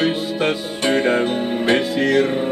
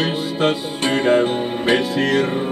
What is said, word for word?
südamesi